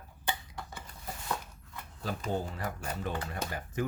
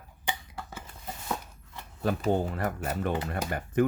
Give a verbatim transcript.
ลำโพงนะครับแหลมโดมนะครับแบบ